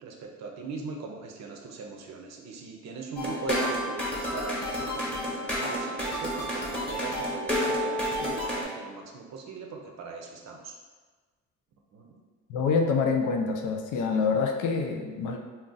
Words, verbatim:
respecto a ti mismo y cómo gestionas tus emociones. Y si tienes un grupo de lo máximo posible, porque para eso estamos. Lo voy a tomar en cuenta, Sebastián. La verdad es que más